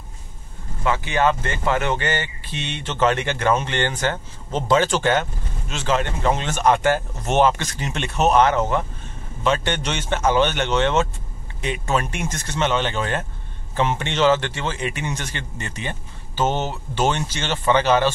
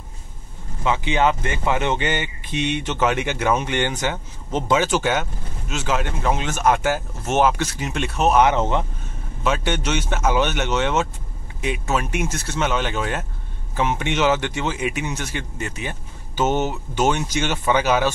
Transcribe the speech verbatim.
बाकी आप देख पा रहे होगे कि जो गाड़ी का ग्राउंड क्लियरेंस है वो बढ़ चुका है। जो इस गाड़ी में ग्राउंड क्लियरेंस आता है वो आपकी स्क्रीन पे लिखा हुआ आ रहा होगा, बट जो इसमें अलॉयज लगे हुए हैं वो ट्वेंटी इंचेस के इसमें अलॉय लगे हुए हैं। कंपनी जो अलॉय देती है वो एटीन इंचेस की देती है, तो दो इंची का जो फर्क आ रहा है